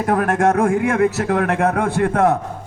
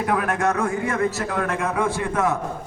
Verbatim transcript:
ವೀಕ್ಷಕ ವರ್ಣಗಾರರು, ಹಿರಿಯ ವೀಕ್ಷಕ ವರ್ಣಗಾರರು ಶ್ರೀಯುತ